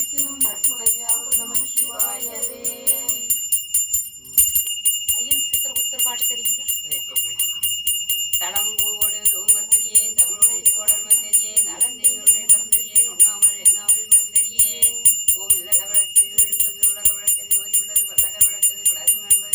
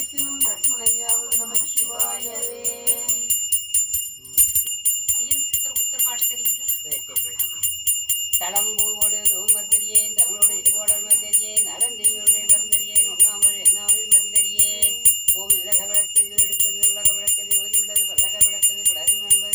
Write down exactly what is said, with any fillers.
நற்புனையாவது நமக்கு சிவாயவே. ஐயன் சித்திரகுப்தர் பாட்டு தெரியுங்களா? தளம்பூவோடு தூமறியேன் தமிழோடு இதுகோடல் மருந்தறியேன் நலந்தெய்யுடனே மருந்தறியேன் உண்ணாமல் எண்ணாமல் மருந்தறியேன். ஓம் இல்லக விளக்கது எடுப்பது உலக விளக்கது ஓதி உள்ளது பல்லக விளக்கது பலரும் காண்பது